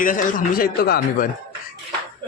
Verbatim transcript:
कशाला थांबू शकतो का आम्ही पण?